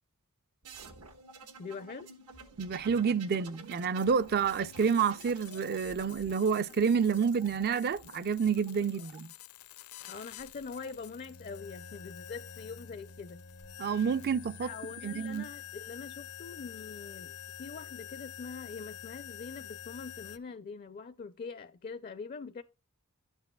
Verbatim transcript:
بيبقى حلو. بيبقى حلو جدا يعني. انا دقت ايس كريم عصير آه، ليمو- اللي هو ايس كريم الليمون بالنعناع ده، عجبني جدا جدا. اه انا حاسه ان هو يبقى منعش قوي يعني، بالذات في يوم زي كده. او ممكن تحط لا هو انا اللي كمان. انا اللي انا شفته ان في واحده كده اسمها، هي ما اسمهاش زينب بس هم مسمينها زينب، واحده تركيه كده تقريبا بتاع